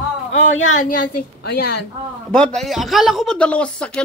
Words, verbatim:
Oh, yan, yan si. Oh, yan. Oh. But, ay, akala ko ba dalawa sasakyan